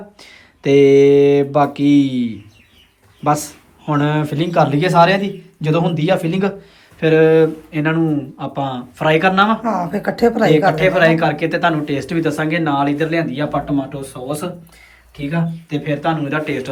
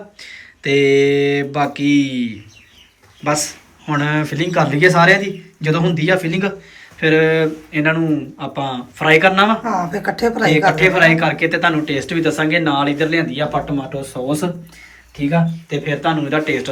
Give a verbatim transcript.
ਤੇ ਬਾਕੀ ਬਸ ਹੁਣ ਫਿਲਿੰਗ ਕਰ ਲਈਏ ਸਾਰਿਆਂ ਦੀ। ਜਦੋਂ ਹੁੰਦੀ ਆ ਫਿਲਿੰਗ ਫਿਰ ਇਹਨਾਂ ਨੂੰ ਆਪਾਂ ਫਰਾਈ ਕਰਨਾ ਵਾ। ਹਾਂ ਫਿਰ ਇਕੱਠੇ ਫਰਾਈ ਇਕੱਠੇ ਫਰਾਈ ਕਰਕੇ ਤੇ ਤੁਹਾਨੂੰ ਟੇਸਟ ਵੀ ਦੱਸਾਂਗੇ। ਨਾਲ ਇੱਧਰ ਲਿਆਂਦੀ ਆ ਆਪਾਂ ਟਮਾਟੋ ਸੌਸ, ਠੀਕ ਆ, ਤੇ ਫਿਰ ਤੁਹਾਨੂੰ ਇਹਦਾ ਟੇਸਟ